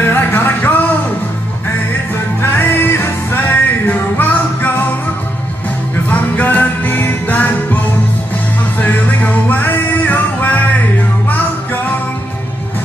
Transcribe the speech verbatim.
I gotta go, and it's a day to say you're welcome. If I'm gonna need that boat, I'm sailing away, away.